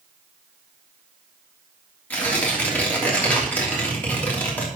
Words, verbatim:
(no speech)